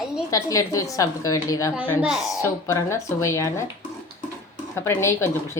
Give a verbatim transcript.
தட்டில் எடுத்து வச்சு சாப்பிட்டுக்க வேண்டியதான் ஃப்ரெண்ட்ஸ். சூப்பரான சுவையான. அப்புறம் நெய் கொஞ்சம் குடிச்சு